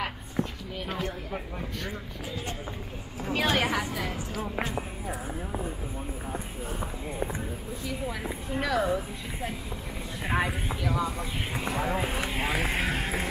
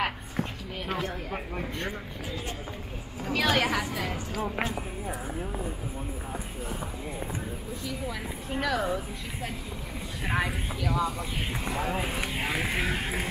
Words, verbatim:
Amelia. Amelia has to. No, yeah, Amelia's the one who has to. Well, she's the one, she knows, and she said she should I just feel obligated.